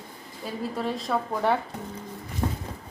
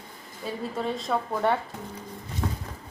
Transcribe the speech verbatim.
এর ভিতরে সব প্রোডাক্ট